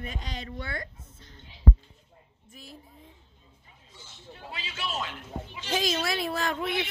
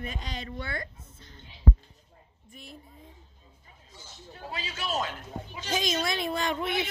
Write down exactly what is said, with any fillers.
Edwards. Dean. Where you going? Hey, Lenny Loud, where you